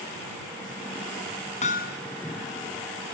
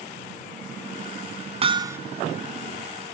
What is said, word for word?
(no speech)